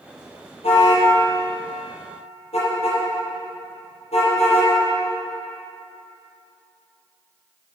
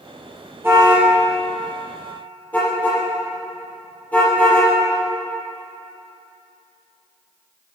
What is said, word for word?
(no speech)